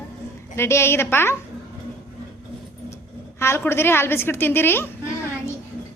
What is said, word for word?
Ready ಆಗಿದಪ್ಪ. ಹಾಲು ಕುಡ್ದಿರಿ? ಹಾಲು biscuit ತಿಂದಿರಿ?